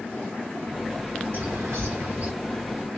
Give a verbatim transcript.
(no speech)